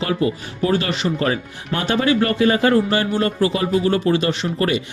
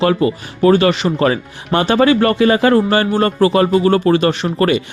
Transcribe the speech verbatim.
প্রকল্প পরিদর্শন করেন। মাতাবাড়ি ব্লক এলাকার উন্নয়নমূলক প্রকল্পগুলো পরিদর্শন করে